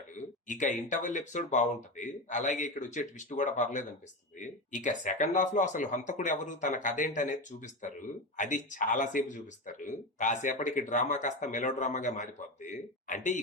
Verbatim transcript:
ఇక interval episode బాగుంటది, అలాగే ఇక్కడ వచ్చే ట్విస్ట్ కూడా పర్లేదు అనిపిస్తుంది. ఇక సెకండ్ హాఫ్ లో అసలు హంతకుడు ఎవరు, తన కథ ఏంటి అనేది చూపిస్తారు. అది చాలా సేపు చూపిస్తారు. కాసేపటికి డ్రామా కాస్త మెలో డ్రామాగా మారిపోద్ది. అంటే